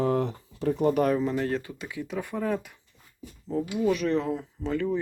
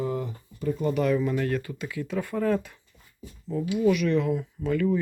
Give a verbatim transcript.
Прикладаю, в мене є тут такий трафарет, обвожу його, малюю.